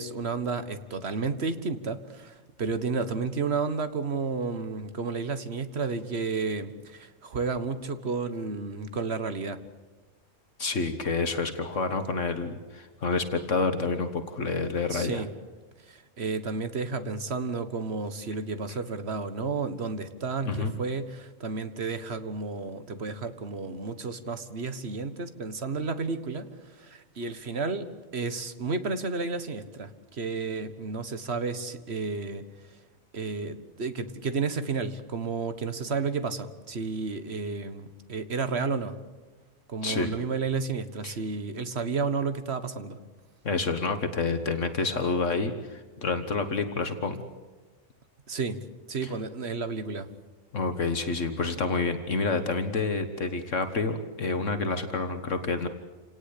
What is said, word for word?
es una onda, es totalmente distinta, pero tiene, también tiene una onda como, como la Isla Siniestra de que juega mucho con, con la realidad. Sí, que eso es que juega, ¿no? Con el, con el espectador también un poco, le, le raya. Sí. Eh, también te deja pensando como si lo que pasó es verdad o no, dónde están, qué Ujú. fue. También te deja como, te puede dejar como muchos más días siguientes pensando en la película. Y el final es muy parecido al de la Isla Siniestra, que no se sabe si- eh, eh, de- que, que tiene ese final, como que no se sabe lo que pasa, si eh, eh, era real o no. Como lo mismo Sí, de la Isla Siniestra, si él sabía o no lo que estaba pasando. eso es, ¿no? Que te, te mete esa duda ahí durante toda la película, supongo. Sí, sí, pone- en la película. Ok, sí, sí, pues está muy bien. Y mira, también de, de DiCaprio, eh, una que la sacaron creo que